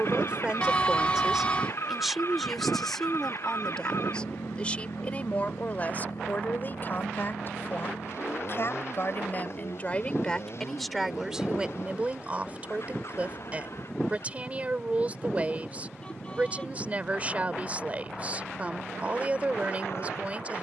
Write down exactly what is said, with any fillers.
were both friends of Florence's, and she was used to seeing them on the downs, the sheep in a more or less orderly, compact form, Cap guarding them and driving back any stragglers who went nibbling off toward the cliff edge. Britannia rules the waves. Britons never shall be slaves. Um, all the other learning was going to